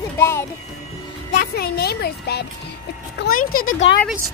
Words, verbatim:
The bed. That's my neighbor's bed. It's going to the garbage